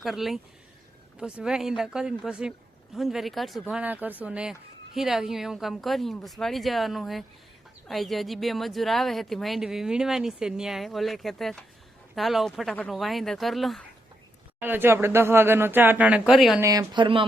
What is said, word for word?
કરી લઈ પછી વેંદા કરીને પછી હુંજવારી કાઢશું, ભાણા કરશું ને હીરાવ્યું એવું કામ કર્યું બસ વાળી જવાનું હે। આજે હજી બે મજૂર આવે છે તે માંડવી વીણવાની છે ન્યાય ઓલે ખેતર, હાલો ફટાફટ હું વાહિંદા કરી લો। હાલો જો આપણે દસ વાગ્યાનો ચા ટાણે કરી અને ફરમા